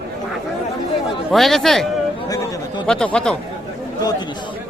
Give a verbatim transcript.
হয়ে গেছে কত কত চৌত্রিশ